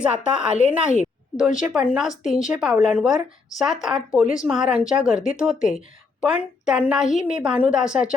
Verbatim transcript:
जाता आले नाही. दोनशे पन्नास तीनशे पावलांवर सात आठ पोलीस महारांच्या गर्दीत होते, पण त्यांनाही मी भानुदासाच्या